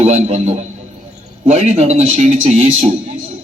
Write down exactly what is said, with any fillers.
വന്നു. വഴി നടന്ന് ക്ഷീണിച്ച യേശു